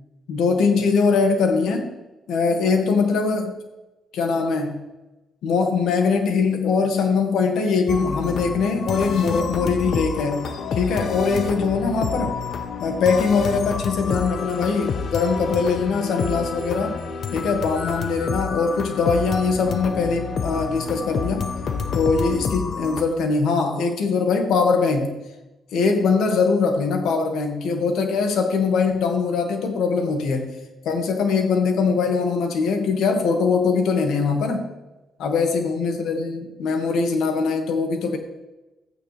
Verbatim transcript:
दो तीन चीज़ें और ऐड करनी है। एक तो मतलब क्या नाम है, मैग्नेट हिल और संगम पॉइंट है, ये भी हमें देखने, और एक मोरीनी लेक है, ठीक है। और एक जो है ना वहाँ पर पैकिंग वगैरह का अच्छे से ध्यान रखना भाई, गर्म कपड़े ले लेना, सन ग्लास वगैरह, ठीक है, बाम वाम ले लेना, और कुछ दवाइयाँ, ये सब हमने पहले डिस्कस कर लिया, तो ये इसकी जरूरत है नहीं। हाँ एक चीज़ और भाई, पावर बैंक एक बंदा ज़रूर रख लेना पावर बैंक की। होता क्या है, सबके मोबाइल डाउन हो जाते हैं तो प्रॉब्लम होती है, कम से कम एक बंदे का मोबाइल ऑन होना चाहिए, क्योंकि यार फोटो वोटो भी तो लेने हैं वहाँ पर। अब ऐसे घूमने से मेमोरीज ना बनाए तो वो भी तो